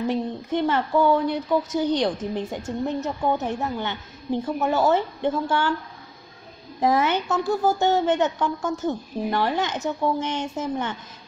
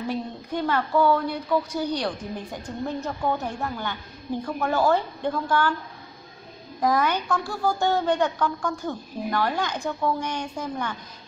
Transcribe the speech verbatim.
Mình khi mà cô như cô chưa hiểu thì mình sẽ chứng minh cho cô thấy rằng là mình không có lỗi, được không con? Đấy, con cứ vô tư. Bây giờ con con thử nói lại cho cô nghe xem là